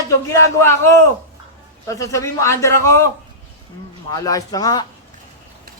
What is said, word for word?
Itong ginagawa ko. Tapos sasabihin mo, under ako. Hmm, makalayas na nga.